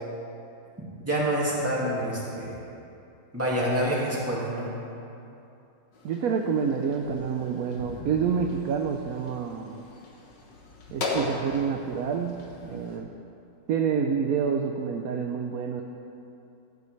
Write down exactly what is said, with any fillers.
ya no es tan, este, vaya, la vieja escuela, ¿no? Yo te recomendaría un canal muy bueno, que es de un mexicano, se llama Esquizofrenia Natural. Eh, tiene videos documentales muy buenos.